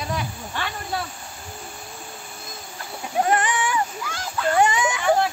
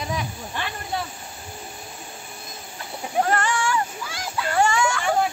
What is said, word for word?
Ano